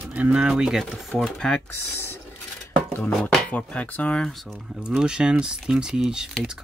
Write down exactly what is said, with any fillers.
And now we get the four packs. Don't know what the four packs are. So Evolutions, Team Siege, Fates